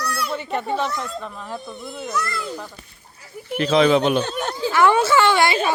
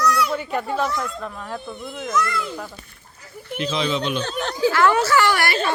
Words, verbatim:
পরীক্ষা দিবার পাইছিলাম না, এত দূরে কি খাওয়াইবা বলো?